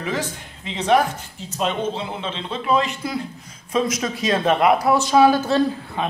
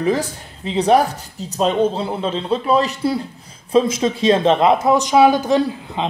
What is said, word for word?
Gelöst, wie gesagt, die zwei oberen unter den Rückleuchten, fünf Stück hier in der Rathausschale drin.